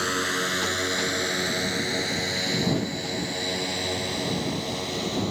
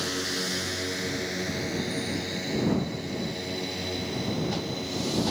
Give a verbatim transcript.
(no speech)